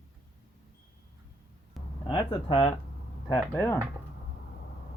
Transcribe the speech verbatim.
That's a tap, tap down.